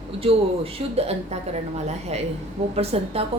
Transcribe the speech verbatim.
जो शुद्ध अंतःकरण वाला है वो प्रसन्नता को